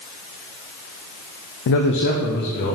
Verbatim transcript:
Another settler was built.